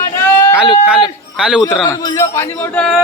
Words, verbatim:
खाली खाली खाली उतरा ना.